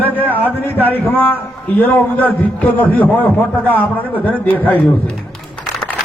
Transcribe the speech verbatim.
આજની તારીખમાં એનો ઉમેદવાર જીતતો નથી હોય સો ટકા આપણને બધાને દેખાઈ ગયો છે।